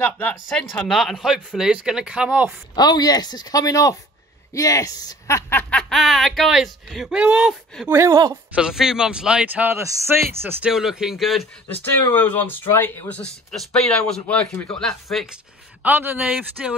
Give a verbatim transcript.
up that centre nut and hopefully it's going to come off. Oh yes, it's coming off. Yes. Guys, we're off. We're off. So it's a few months later. The seats are still looking good. The steering wheel's on straight. It was a, the speedo wasn't working. We got that fixed. Underneath, still